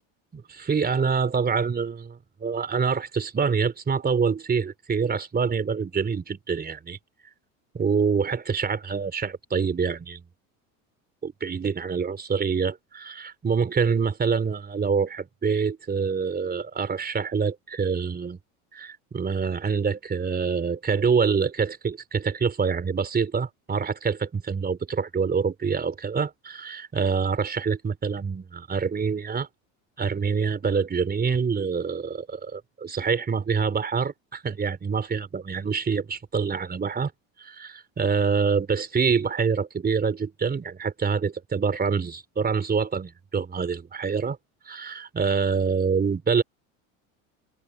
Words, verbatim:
في أنا طبعا، آه، أنا رحت إسبانيا بس ما طولت فيها كثير. إسبانيا بلد جميل جدا يعني، وحتى شعبها شعب طيب يعني، وبعيدين عن العنصرية. ممكن مثلا لو حبيت آه، أرشح لك آه، ما عندك آه، كدول كتك- كتكلفة يعني بسيطة، ما راح تكلفك مثلا لو بتروح دول أوروبية أو كذا. آه، أرشح لك مثلا أرمينيا. أرمينيا بلد جميل. آه، صحيح ما فيها بحر يعني ما فيها ب- يعني مش هي مش مطلة على بحر. آه، بس في بحيرة كبيرة جدا يعني، حتى هذه تعتبر رمز رمز وطني عندهم هذه البحيرة. آه، البلد